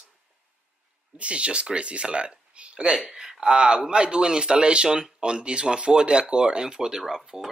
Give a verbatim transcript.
This is just crazy. It's a lot. Okay, uh, we might do an installation on this one for the Accord and for the RAV four.